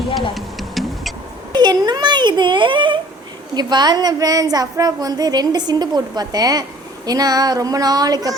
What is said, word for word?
என்னம்மா இது? இங்கே பாருங்கள் ஃப்ரெண்ட்ஸ், அஃப்ராக்கு வந்து ரெண்டு சிண்டு போட்டு பார்த்தேன். ஏன்னா ரொம்ப நாளைக்கு